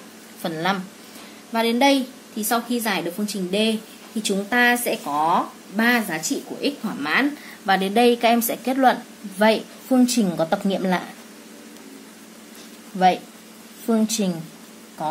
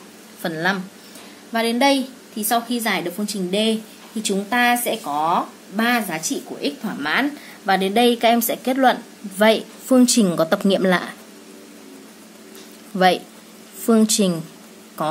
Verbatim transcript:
phần năm. Và đến đây thì sau khi giải được phương trình D thì chúng ta sẽ có ba giá trị của x thỏa mãn. Và đến đây các em sẽ kết luận, vậy phương trình có tập nghiệm là Vậy phương trình